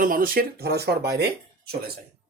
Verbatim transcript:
মানুষের ধরাছোঁয়ার বাইরে চলে যায়।